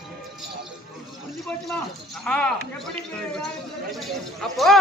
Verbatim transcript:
அப்போ